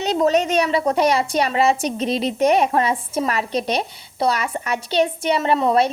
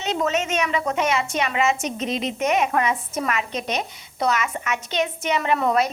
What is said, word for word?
বলেই দিই আমরা কোথায় আছি। আমরা আছি গিরিডিতে, এখন আসছি মার্কেটে। তো আজ আজকে এসছি আমরা মোবাইল